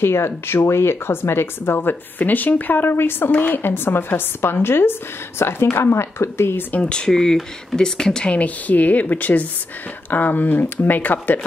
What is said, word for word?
Tia Joy Cosmetics Velvet Finishing Powder recently and some of her sponges. So I think I might put these into this container here, which is um, makeup that